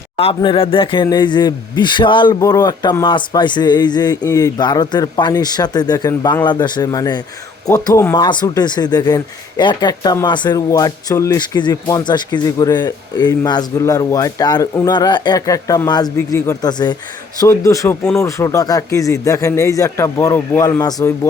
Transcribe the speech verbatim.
আপনারা দেখেন এই যে বিশাল বড় একটা মাছ পাইছে। এই যে এই ভারতের পানির সাথে দেখেন বাংলাদেশে মানে কত মাছ উঠেছে দেখেন। এক একটা মাছের ওয়েট চল্লিশ কেজি পঞ্চাশ কেজি করে এই মাছগুলার ওয়েট। আর ওনারা এক একটা মাছ বিক্রি করতেছে চোদ্দোশো পনেরোশো টাকা কেজি। দেখেন এই যে একটা বড় বোয়াল মাছ, ওই